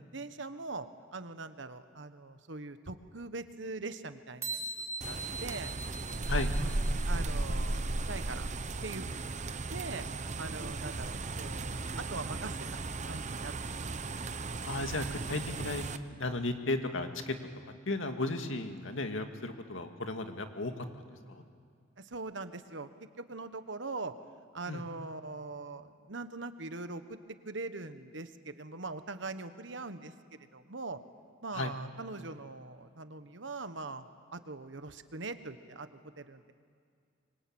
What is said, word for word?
電車も、あの、なんだろう、あの、そういう特別列車みたいなやつがあって、はい。あの、ないからっていう風に言って、あの、なんだろう、こう、あとは任せたって感じになるんああ、じゃあ、具体的な、あの、日程とかチケットとかっていうのはご自身がね、予約することがこれまでもやっぱ多かったんですか？そうなんですよ。結局のところ、あうん。の、なんとなくいろいろ送ってくれるんですけれども、まあ、お互いに送り合うんですけれども、はい。まあ、彼女の頼みは、まあ、あとよろしくねと言って、あとホテルで